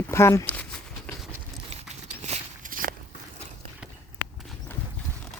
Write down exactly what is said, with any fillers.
พัน